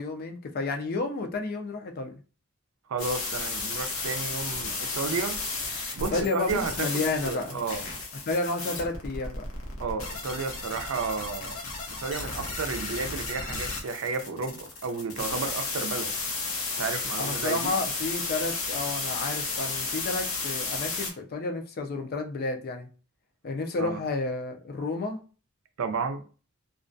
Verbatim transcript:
يومين كفايه يعني، يوم وتاني يوم نروح ايطاليا. خلاص تمام، نروح تاني يوم ايطاليا. بص ايطاليا بقى ايطاليا بص هتاخد مليانه بقى، اه ايطاليا نقعد فيها تلات ايام بقى. اه ايطاليا الصراحة، ايطاليا من اكتر البلاد اللي فيها حاجات سياحية في اوروبا، او تعتبر اكتر بلد. مش عارف انا معلومة زي دي. بصراحه في تلات اه انا عارف عن في تلات اماكن في ايطاليا نفسي ازورهم، تلات بلاد يعني. نفسي اروح اه آه، روما، طبعا.